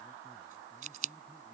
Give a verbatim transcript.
(no speech)